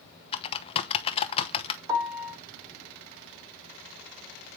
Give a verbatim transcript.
(no speech)